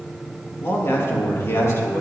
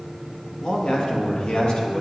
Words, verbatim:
Long afterward he asked her what